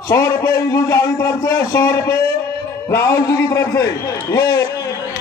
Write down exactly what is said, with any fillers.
सौ रुपए इलू जानी तरफ से, सौ रुपए राहुल जी की तरफ से। ये